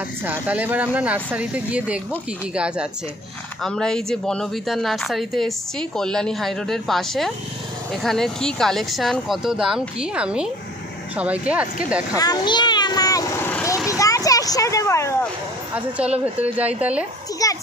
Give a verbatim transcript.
আচ্ছা, তাহলে এবার আমরা নার্সারিতে গিয়ে দেখব কি কি গাছ আছে। আমরা এই যে বনবিতান নার্সারিতে এসেছি, কল্যাণী হাই রোডের পাশে। এখানে কি কালেকশন, কত দাম কি, আমি সবাইকে আজকে দেখাবো। আমি আর আমার বেবি গাছ একসাথে বড় হবো। আচ্ছা চলো ভেতরে যাই তাহলে। ঠিক আছে।